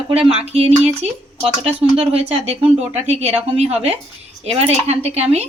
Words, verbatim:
করে মাখিয়ে নিয়েছি, কতটা সুন্দর হয়েছে। আর দেখুন ডোটা ঠিক এরকমই হবে। এবার এখান থেকে আমি